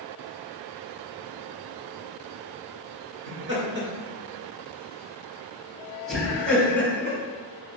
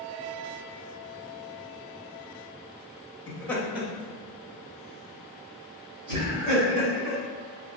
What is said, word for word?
(no speech)